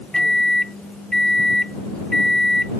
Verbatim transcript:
(no speech)